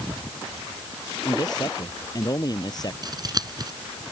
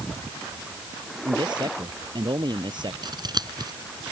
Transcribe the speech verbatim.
In this sector, and only in this sector.